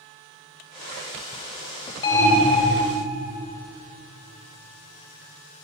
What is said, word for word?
(no speech)